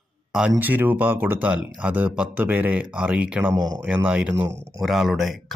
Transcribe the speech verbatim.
അഞ്ച് രൂപ കൊടുത്താൽ അത് പത്ത് പേരെ അറിയിക്കണമോ എന്നായിരുന്നു ഒരാളുടെ